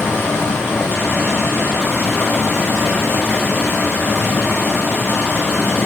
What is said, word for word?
(no speech)